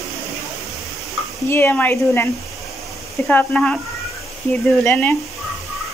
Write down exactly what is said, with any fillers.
ये हमारी दुल्हन, दिखा अपना हाथ, ये दुल्हन है।